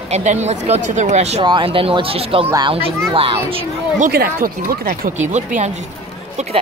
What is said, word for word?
And then let's go to the restaurant, and then let's just go lounge in the lounge. Look at that cookie, look at that cookie, look behind you. Look at that.